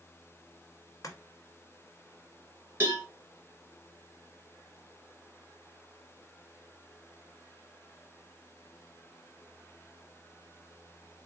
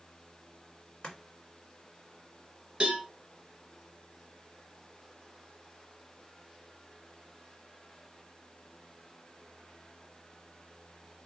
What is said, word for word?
(no speech)